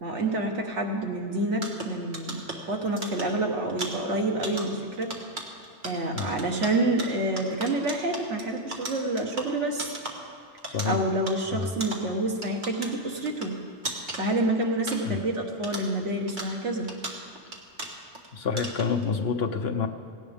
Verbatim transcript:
ما هو انت محتاج حد من دينك من وطنك في الاغلب او يبقى قريب قوي من فكرك آه علشان آه تكمل بقى حياتك. ما حياتك مش شغل شغل بس. صحيح. او لو الشخص متجوز فهيحتاج يجيب اسرته، فهل المكان مناسب لتربيه اطفال، المدارس وهكذا. صحيح كلامك مظبوط واتفق معاك.